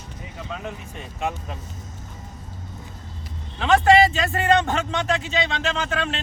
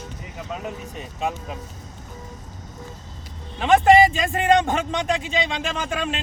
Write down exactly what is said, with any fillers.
బండలు తీసే కాలు. నమస్తే, జై శ్రీరామ్, భారత్ మాతా కి జై, వందే మాతరం.